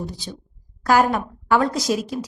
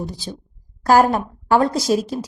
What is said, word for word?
ചോദിച്ചു. കാരണം അവൾക്ക് ശരിക്കും